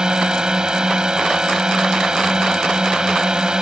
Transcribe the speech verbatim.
(no speech)